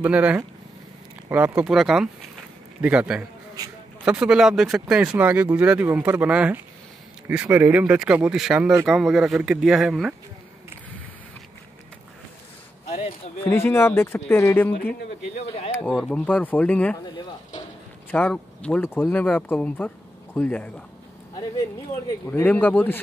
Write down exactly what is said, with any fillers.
बने रहें और आपको पूरा काम दिखाते हैं। सबसे पहले आप देख सकते हैं इसमें आगे गुजराती बम्पर बनाया है, इसमें रेडियम टच का बहुत ही शानदार काम वगैरह करके दिया है हमने। फिनिशिंग आप देख सकते हैं रेडियम की, और बम्पर फोल्डिंग है, चार बोल्ट खोलने पे आपका बम्पर खुल जाएगा। रेडियम का बहुत ही